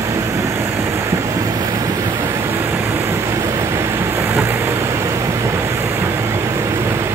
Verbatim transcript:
(no speech)